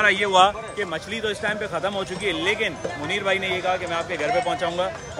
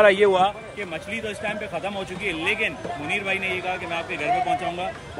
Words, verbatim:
ये हुआ कि मछली तो इस टाइम पे ख़त्म हो चुकी है, लेकिन मुनीर भाई ने ये कहा कि मैं आपके घर पे पहुंचाऊंगा